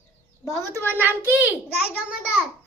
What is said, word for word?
বাবু তোমার নাম কি? রায় জমাদার।